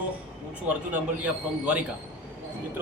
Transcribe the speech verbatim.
હું છું અર્જુન આંબલિયા ફ્રોમ દ્વારિકા. મિત્રો